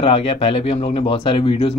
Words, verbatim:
आ गया। पहले भी हम लोग ने बहुत सारे वीडियोस